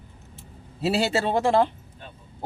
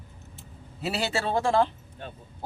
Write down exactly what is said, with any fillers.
Hinihiter mo ko to, no? Opo.